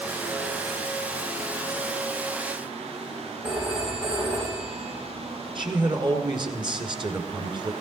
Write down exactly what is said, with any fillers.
She had always insisted upon